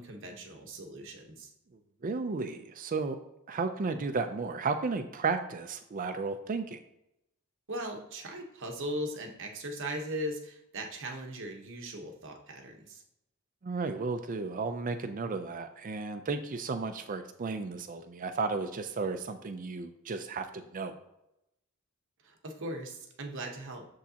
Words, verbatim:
conventional solutions. Really? So, how can I do that more? How can I practice lateral thinking? Well, try puzzles and exercises that challenge your usual thought patterns. All right, will do. I'll make a note of that. And thank you so much for explaining this all to me. I thought it was just sort of something you just have to know. Of course, I'm glad to help.